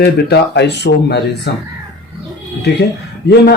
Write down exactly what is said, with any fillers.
बेटा आइसोमेरिज्म, ठीक है। ये मैं